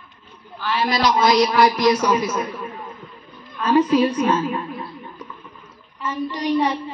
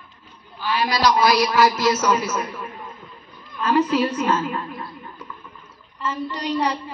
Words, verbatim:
I am an I P S officer. I am a salesman. I am doing nothing.